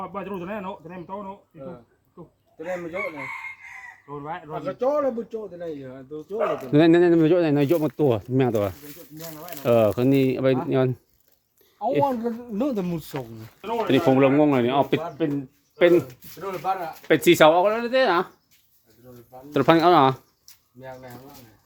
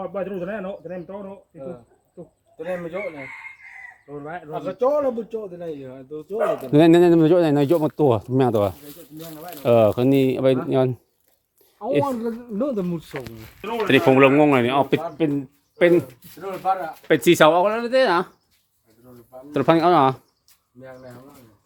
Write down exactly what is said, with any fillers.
บ้าจะรู้ตัวนี้เนาะตัวนี้มันโตเนาะตัวตัวนี้มันโยกเนี่ยโดนไว้โดนโจ้แล้วบุโจ้ตัวนี้เหรอตัวโจ้เลยตัวนี้นี่นี่มันโยกไหนโยกมาตัวแมวตัวเออคนนี้เอาไปย้อนเอาเนื้อแต่มุดส่งทีนี้ผมเริ่มงงเลยเนี่ยเอาเป็นเป็นเป็นเป็นสีเสาเอาแล้วได้นะตัวพันเอาเหรอ